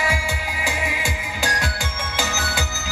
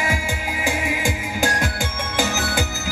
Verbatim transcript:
(no speech)